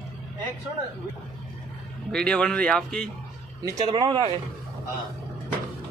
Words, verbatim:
एक सुन वीडियो बन रही है आपकी, नीचे तो बनाओ जाके। हाँ